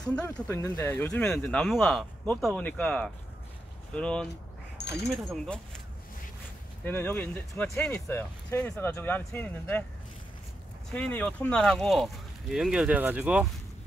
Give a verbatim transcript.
펀더미터도 있는데 요즘에는 이제 나무가 높다 보니까 그런 한 이 미터 정도 얘는 여기 이제 중간 체인이 있어요. 체인이 있어가지고 이 안에 체인이 있는데 체인이 요 톱날하고 연결되어 가지고